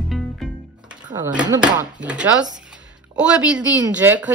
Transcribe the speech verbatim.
Kalanını bantlayacağız. Olabildiğince